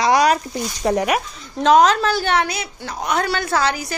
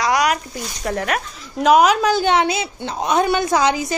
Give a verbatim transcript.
Dark peach colour. నార్మల్గానే normal సారీసే